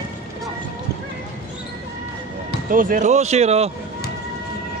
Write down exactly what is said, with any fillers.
two zero.